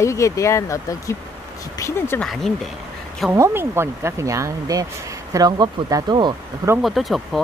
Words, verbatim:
자유에 대한 어떤 깊, 깊이는 좀 아닌데 경험인 거니까 그냥. 근데 그런 것보다도 그런 것도 좋고